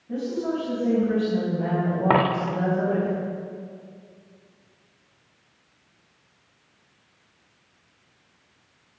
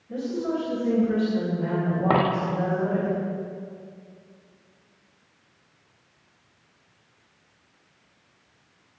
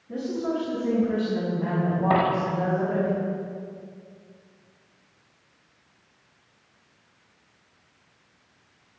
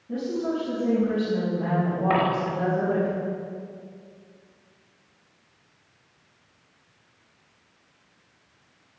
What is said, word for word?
Just as much the same person as the man that walks, if that's okay.